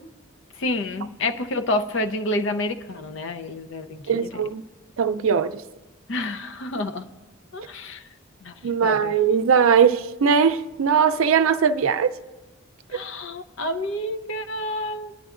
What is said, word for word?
Sim, é porque o TOEFL é de inglês americano, né? Aí eles devem Eles querer. são tão piores. Sério. Mas, ai, né? Nossa, e a nossa viagem? Amiga!